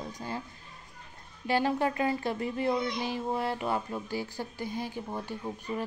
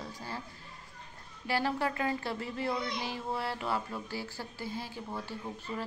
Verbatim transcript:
हैं। डेनिम का ट्रेंड कभी भी ओल्ड नहीं हुआ है, तो आप लोग देख सकते हैं कि बहुत ही खूबसूरत